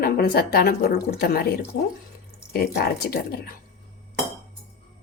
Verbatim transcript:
நம்மளும் சத்தான பொருள் கொடுத்த மாதிரி இருக்கும். இதை இப்போ அரைச்சிட்டு வந்துடலாம்.